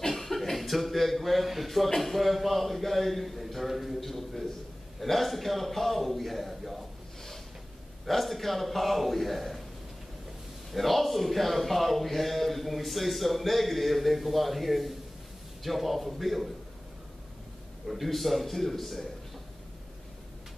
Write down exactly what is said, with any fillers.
And he took that grand, the truck his grandfather gave him and turned it into a business. And that's the kind of power we have, y'all. That's the kind of power we have. And also the kind of power we have is when we say something negative, then go out here and jump off a building or do something to themselves.